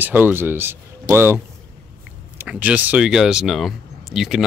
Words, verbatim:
hoses. Well, just so you guys know, you cannot